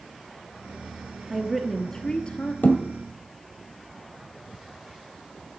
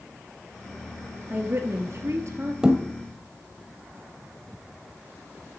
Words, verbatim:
I've written him three times.